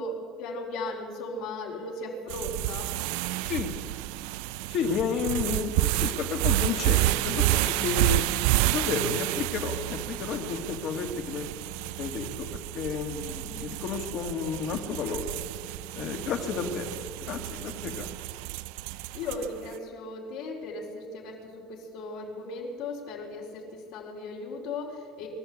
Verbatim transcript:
piano piano, insomma, lo si affronta. Sì, sì, mi hai sempre convincente. Davvero, mi applicherò, mi applicherò in tutte le cose che mi hai detto, perché mi riconosco un alto valore. Eh, grazie davvero, grazie, grazie, grazie. Io ringrazio te per esserti aperto su questo argomento, spero di esserti stata di aiuto e